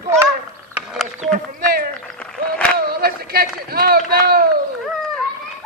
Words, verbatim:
Score. You're going to score from there. Well, no, unless they catch it. Oh, no.